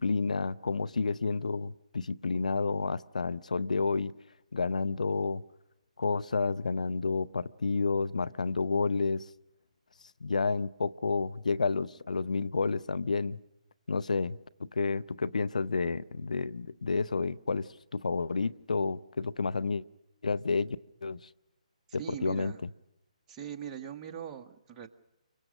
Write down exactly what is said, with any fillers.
disciplina, cómo sigue siendo disciplinado hasta el sol de hoy, ganando cosas, ganando partidos, marcando goles. Ya en poco llega a los, a los mil goles también. No sé, ¿tú qué, tú qué piensas de, de, de eso? ¿De cuál es tu favorito? ¿Qué es lo que más admiras de ellos Sí, mira, deportivamente? sí, mira, yo miro